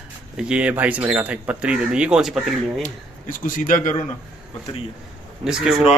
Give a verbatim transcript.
ये भाई से मैंने कहा था एक पत्री दे दो। ये कौन सी पत्री ले आई? इसको सीधा करो ना, पत्री है जिसके वो